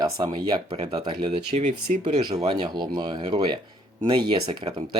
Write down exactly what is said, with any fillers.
а саме як передати глядачеві всі переживання головного героя. Не є секретом те,